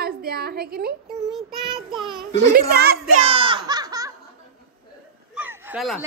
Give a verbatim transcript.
त्रास द्या है की नाही तुम्ही त्रास द्या तुम्ही त्रास द्या चला